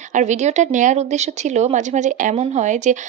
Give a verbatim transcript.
আর ভিডিওটা নেওয়ার উদ্দেশ্য ছিল মাঝে মাঝে এমন হয় যে